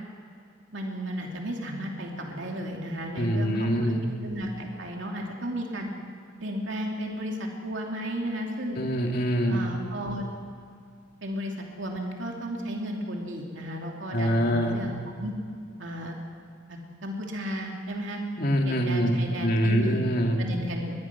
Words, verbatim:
มันมันอาจจะไม่สามารถไปต่อได้เลยนะคะในอืเรื่องของธุรกิจม เรื่องรักใครๆเนาะอาจจะต้องมีการเปลี่ยนแปลงเป็นบริษัททัวร์ไหมนะคะซึ่งอืมอ่าพอเป็นบริษัททัวร์มันก็ต้องใช้เงินทุนอีกนะคะแล้วก็ๆอดันมีในเรื่าองของอ่าอ่ากัมพูชาใช่ไหมคะอืเขตแดนชายแดมๆๆอืนที่มีมประเด็นกัน